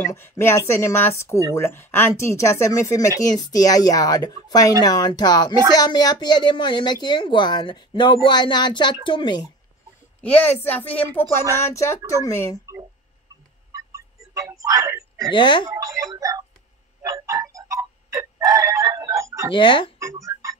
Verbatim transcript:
Me I send him a school. And teacher said me fi make him stay a yard. Find out and talk. Me say me I pay the money, make him go on. No boy not chat to me. Yes, I feel him papa not chat to me. Yeah? Yeah?